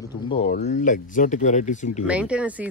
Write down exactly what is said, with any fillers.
ತುಂಬಾ ಒಳ್ಳೆ exotic varieties ಉಂಟು. ಮೇಂಟೆನೆನ್ಸ್